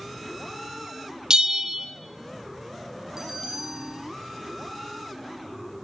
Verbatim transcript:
(no speech)